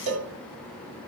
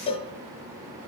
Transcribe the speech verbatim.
(no speech)